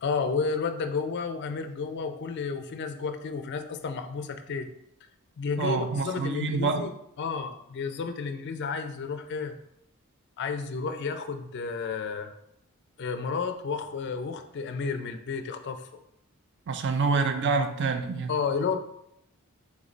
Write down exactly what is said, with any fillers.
اه، والواد ده جوه وامير جوه وكل وفي ناس جوه كتير وفي ناس اصلا محبوسه كتير. جه جه بقى اه، الضابط مصريين الانجليزي. بقى. اه، جه الضابط الانجليزي عايز يروح ايه، عايز يروح ياخد آه، آه، مرات وأخ- واخت امير من البيت يخطفها. عشان هو يرجع له التاني يعني. اه، يلو